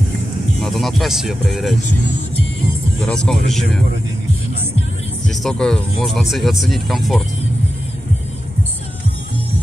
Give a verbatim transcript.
Надо на трассе ее проверять. В городском режиме. В городе ни хрена не. Здесь только можно оценить комфорт.